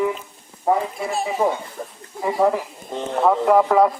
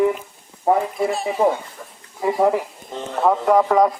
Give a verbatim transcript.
বাড়ি ফেরত নেব এখানে আমরা প্লাস